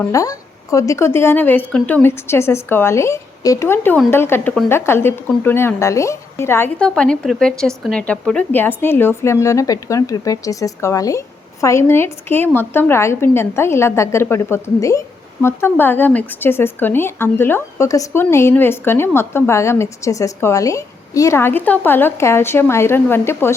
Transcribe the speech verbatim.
కొద్ది కొద్దిగానే వేసుకుంటూ మిక్స్ చేసేసుకోవాలి. ఎటువంటి ఉండలు కట్టకుండా కలిదిప్పుకుంటూనే ఉండాలి. ఈ రాగితో పని ప్రిపేర్ చేసుకునేటప్పుడు గ్యాస్ని లో ఫ్లేమ్లోనే పెట్టుకొని ప్రిపేర్ చేసేసుకోవాలి. ఫైవ్ మినిట్స్కి మొత్తం రాగి పిండి అంతా ఇలా దగ్గర పడిపోతుంది. మొత్తం బాగా మిక్స్ చేసేసుకొని అందులో ఒక స్పూన్ నెయ్యిని వేసుకొని మొత్తం బాగా మిక్స్ చేసేసుకోవాలి. ఈ రాగి తోపాలో కాల్షియం, ఐరన్ వంటి పోషక